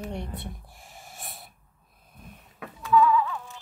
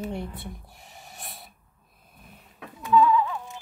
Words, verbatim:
этим.